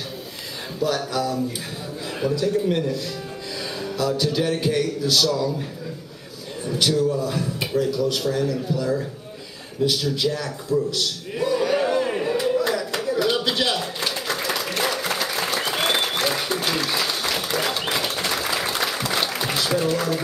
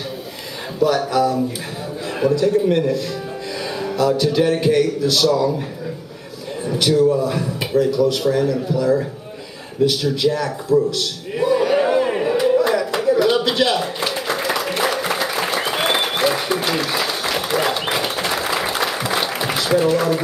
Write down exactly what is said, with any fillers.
But um, I want to take a minute uh, to dedicate the song to a very close friend and player, Mister Jack Bruce. Yeah. Yeah, give it up to Jack. He spent a lot of